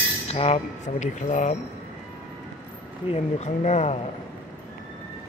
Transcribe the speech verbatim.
ครับสวัสดีครับที่เห็นอยู่ข้างหน้า